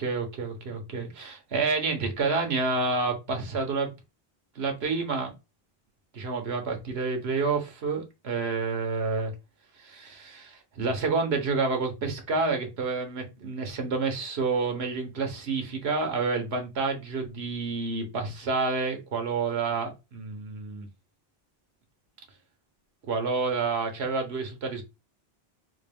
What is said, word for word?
ok, ok, ok. E niente, il Catania ha passato la, la prima, diciamo, prima partita dei playoff. eh, La seconda giocava col Pescara che però era me- essendo messo meglio in classifica aveva il vantaggio di passare qualora, mh, qualora cioè aveva due risultati